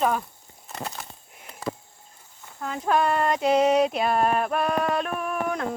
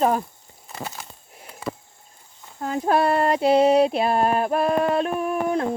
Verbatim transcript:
上。看车这条路能。